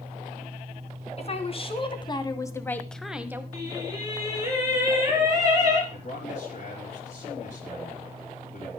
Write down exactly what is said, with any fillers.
If I were sure the platter was the right kind, I would... I brought my strategy to sing this time.